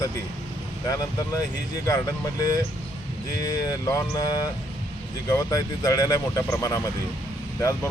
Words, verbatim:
त्यानंतर ही जी गार्डनमधले जी लॉन जी गवत आहे ती जळलेलं आहे मोठ्या प्रमाणामध्ये. त्याचबरोबर